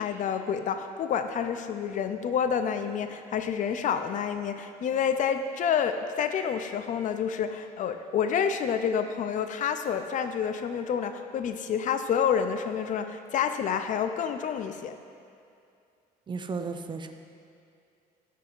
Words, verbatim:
的轨道，不管它是属于人多的那一面还是人少的那一面，因为在这在这种时候呢，就是呃我认识的这个朋友，他所占据的生命重量会比其他所有人的生命重量加起来还要更重一些。你说的非常